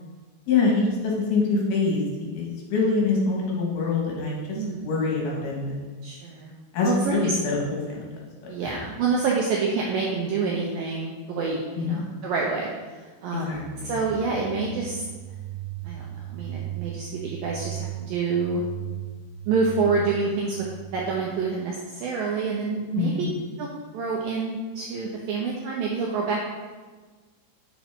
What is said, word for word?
Yeah, he just doesn't seem to phase. He he's really in his own little world, and I just worry about him, and as Well, it's like really you s the whole family does, but Yeah. Well, it's like you said, you can't make him do anything the way you know, Mhm. the right way. Um, Exactly. so, yeah, it may just I don't know, I mean, it may just be that you guys just have to do move forward doing things with that don't include him necessarily, and then maybe Mhm. he'll grow into the family time, maybe he'll grow back